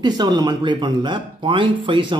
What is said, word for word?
fifty-seven ல multiply பண்ணல zero point five seven